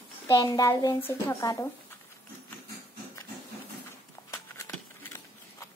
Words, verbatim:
পেনডাল pencil থকাটো